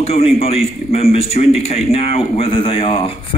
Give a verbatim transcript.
Governing body members to indicate now whether they are